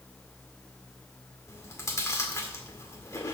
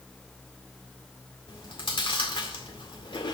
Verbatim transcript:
(no speech)